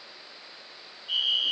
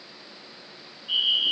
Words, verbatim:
(no speech)